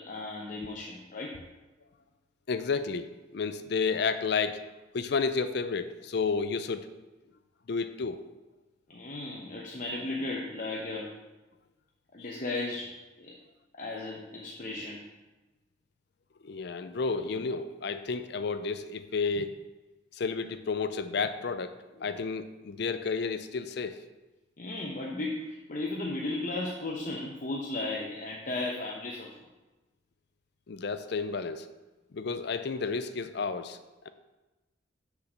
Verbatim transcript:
and the emotion, right? Exactly. Means they act like which one is your favorite, so you should do it too. Mm, it's manipulated, like uh, disguised as an inspiration. Yeah, and bro, you know, I think about this. If a celebrity promotes a bad product, I think their career is still safe. Mm, but be, but if the middle class person falls like entire family suffer. That's the imbalance. Because I think the risk is ours.